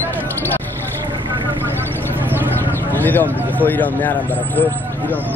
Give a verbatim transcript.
Liram bizi koyuram yaram bırakıyor.